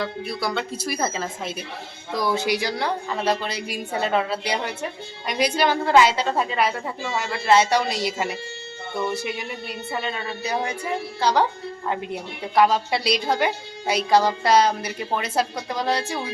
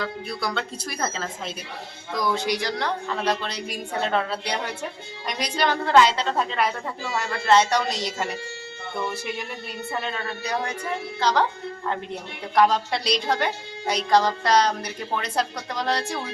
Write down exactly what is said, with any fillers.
Cucumber কিছুই থাকে না সাইডে, তো সেই জন্য আলাদা করে গ্রিন স্যালাড অর্ডার দেওয়া হয়েছে। আমি ভেবেছিলাম অন্তত রায়তাটা থাকে, রায়তা থাকলেও হয়, বাট রায়তাও নেই এখানে, তো সেই জন্য গ্রিন স্যালাড অর্ডার দেওয়া হয়েছে, কাবাব আর বিরিয়ানি। তো কাবাবটা লেট হবে, তাই কাবাবটা আমাদেরকে পরে সার্ভ করতে বলা হয়েছে।